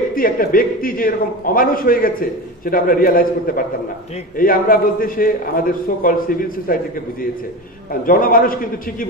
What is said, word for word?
ব্যক্তি একটা ব্যক্তি যে এরকম অমানুষ হয়ে গেছে সেটা আমরা রিয়ালাইজ করতে পারতাম না। এই আমরা বলতে সে আমাদের সো কল সিভিল সোসাইটিকে বুঝিয়েছে। জনমানুষ কিন্তু ঠিকই